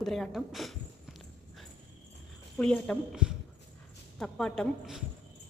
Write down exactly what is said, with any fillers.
குதிரையாட்டம், புலியாட்டம், தப்பாட்டம்,